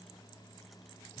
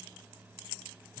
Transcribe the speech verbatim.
(no speech)